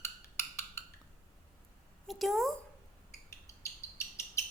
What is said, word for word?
മിറ്റു